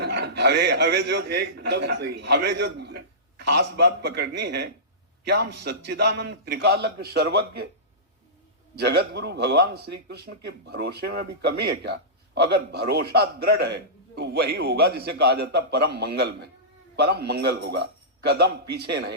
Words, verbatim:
हमें हमें जो एकदम सही हमें जो खास बात पकड़नी है, क्या हम सच्चिदानंद त्रिकालज्ञ सर्वज्ञ जगत गुरु भगवान श्री कृष्ण के भरोसे में भी कमी है क्या? अगर भरोसा दृढ़ है तो वही होगा जिसे कहा जाता परम मंगल में परम मंगल होगा, कदम पीछे नहीं।